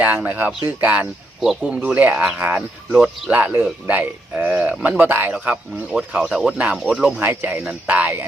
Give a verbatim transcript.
อย่างนะครับคือการควบคุมดูแลอาหารลดละเลิกได้เออมันบ่ตายหรอกครับอดเข่าถ้าอดน้ำอดลมหายใจนั่นตาย